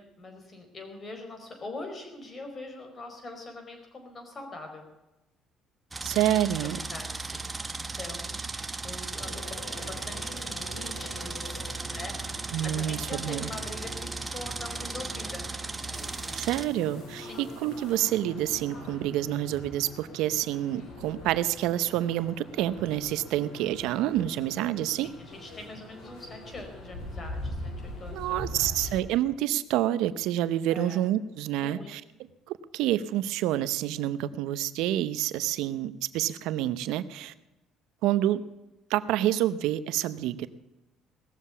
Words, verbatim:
Mas assim, eu vejo nosso hoje em dia eu vejo o nosso relacionamento como não saudável. Sério? Sabe, então, eu ando cometendo bastante limites, né, mas também já Nossa, teve uma Deus. briga que ficou não resolvida. Sério? E Sim. como que você lida, assim, com brigas não resolvidas? Porque, assim, com parece que ela é sua amiga há muito tempo, né, vocês têm o quê? Já anos de amizade, assim? Sim, a gente tem mais ou menos uns sete anos de amizade, sete, oito anos de amizade. Nossa, é muita história que vocês já viveram É, juntos, né. muito. E como que funciona, assim, a dinâmica com vocês, assim, especificamente, né, quando tá pra resolver essa briga?